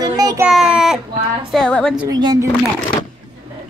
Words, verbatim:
makeup. So what ones are we gonna do next?